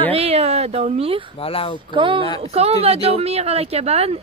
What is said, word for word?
Euh, dormir. Voilà, quand, quand on va dormdormir à la cabane